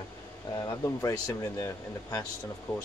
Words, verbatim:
Uh, I've done very similar in the in the past, and of course